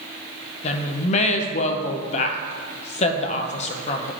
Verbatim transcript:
Then we may as well go back, said the officer grumpily.